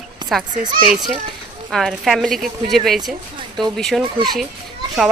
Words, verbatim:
Success পেয়েছে আর ফ্যামিলিকে খুঁজে পেয়েছে, তো ভীষণ খুশি।